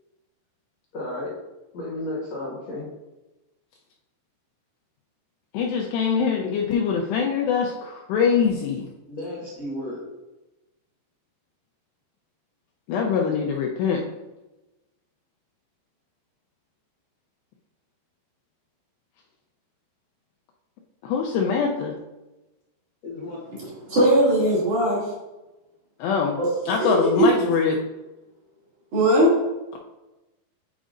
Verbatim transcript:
Alright, maybe next time, okay? He just came here to give people the finger? That's crazy. Nasty work. That brother need to repent. Who's Samantha? His wife. Clearly his wife. Oh, I thought it was Mike's rib. What?